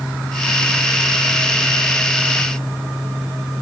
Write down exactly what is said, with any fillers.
(no speech)